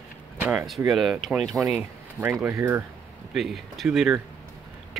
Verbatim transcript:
Alright, so we got a twenty twenty Wrangler here, the two liter